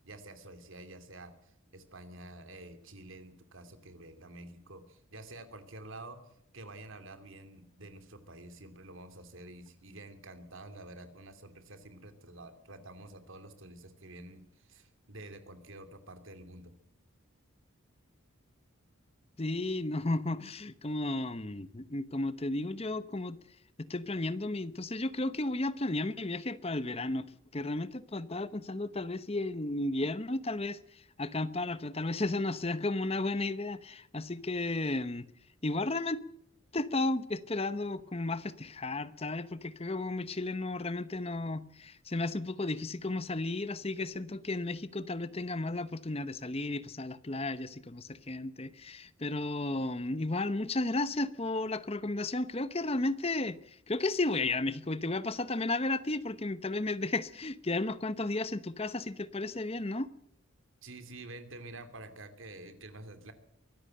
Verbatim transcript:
ya sea Suecia, ya sea España, eh, Chile, en tu caso que venga a México, ya sea cualquier lado, que vayan a hablar bien de nuestro país, siempre lo vamos a hacer y, y encantados, la verdad, con una sonrisa siempre tra tratamos a todos los turistas que vienen de, de cualquier otra parte del mundo. Sí, no, como, mm, como te digo yo, como estoy planeando mi, entonces yo creo que voy a planear mi viaje para el verano, que realmente pues, estaba pensando tal vez sí en invierno y tal vez acampar, pero tal vez eso no sea como una buena idea, así que mm, igual realmente he estado esperando como más festejar, ¿sabes? Porque acá como en Chile no, realmente no, se me hace un poco difícil como salir, así que siento que en México tal vez tenga más la oportunidad de salir y pasar a las playas y conocer gente. Pero mm, igual, muchas gracias por la recomendación. Creo que realmente, creo que sí voy a ir a México y te voy a pasar también a ver a ti porque tal vez me dejes quedar unos cuantos días en tu casa si te parece bien, ¿no? Sí, sí, vente, mira para acá que, que el Mazatlán.